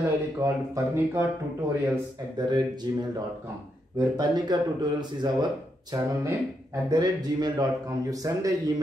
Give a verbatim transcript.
I D called Parnika Tutorials at the rate gmail dot com, where Parnika Tutorials is our channel name. At the rate gmail dot com, you send an email.